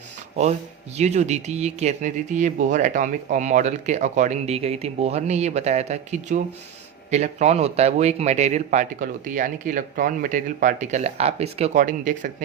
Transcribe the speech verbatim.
और ये जो दी थी ये किसने दी थी, ये बोहर एटॉमिक मॉडल के अकॉर्डिंग दी गई थी। बोहर ने ये बताया था कि जो इलेक्ट्रॉन होता है वो एक मटेरियल पार्टिकल होती है, यानी कि इलेक्ट्रॉन मटेरियल पार्टिकल है। आप इसके अकॉर्डिंग देख सकते हैं